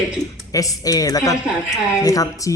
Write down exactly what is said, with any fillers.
เอส เอ แล้วก็นี่ครับ